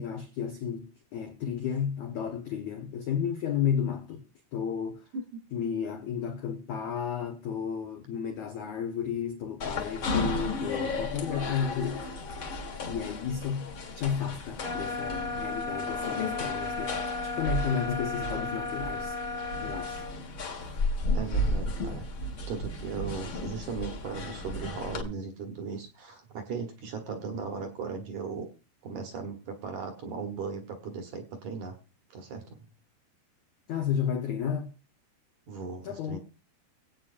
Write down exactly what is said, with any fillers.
Eu acho que, assim, é, trilha, adoro trilha. Eu sempre me enfio no meio do mato. Tô me a- indo acampar, tô no meio das árvores, tô no parque, tô qualquer lugar com natureza. E aí isso te afasta dessa realidade, assim, das telas, né? Te conecta mais com esses hobbies naturais, eu acho. É verdade, cara. Tanto que eu, justamente falando sobre hobbies e tudo isso, acredito que já tá dando a hora agora de eu começar a me preparar, tomar um banho para poder sair para treinar, tá certo? Ah, você já vai treinar? Vou, Tá vou bom. treinar.